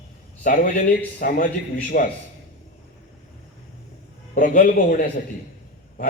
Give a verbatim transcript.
सार्वजनिक सामाजिक विश्वास प्रगल्भ होण्यासाठी